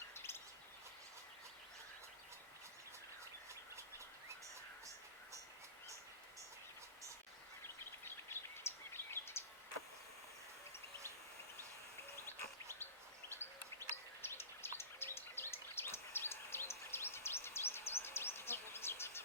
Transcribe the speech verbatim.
(no speech)